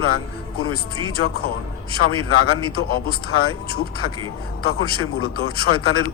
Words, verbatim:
কোনো স্ত্রী যখন স্বামীর রাগান্বিত অবস্থায় চুপ থাকে তখন সে মূলত শয়তানের